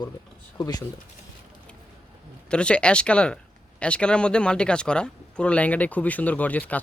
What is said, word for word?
করবে, খুবই সুন্দর। তো হচ্ছে অ্যাশ কালার, অ্যাশ কালারের মধ্যে মাল্টি কাজ করা, পুরো লেহেঙ্গাটাই খুবই সুন্দর গর্জিয়াস কাজ